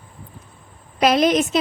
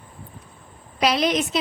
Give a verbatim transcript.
पहले इसके